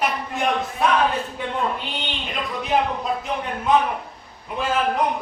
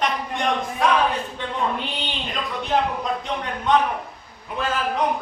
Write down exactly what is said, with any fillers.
Estás cuidado y sale si te mojas. El otro día compartió un hermano, no voy a dar nombre,